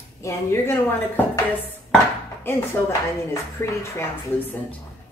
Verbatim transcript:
And you're going to want to cook this until the onion is pretty translucent.